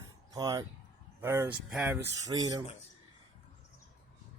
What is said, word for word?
Park, Birds, Paris, Freedom.